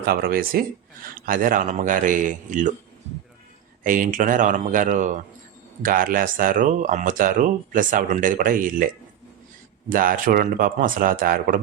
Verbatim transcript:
Cover వేసి అదే రవణమ్మ గారి ఇల్లు. ఈ ఇంట్లోనే రవణమ్మ గారు గారెలు వేస్తారు, అమ్ముతారు, ప్లస్ ఆవిడ ఉండేది కూడా ఈ ఇల్లే. దారి చూడండి పాపం, అసలు ఆ దారి కూడా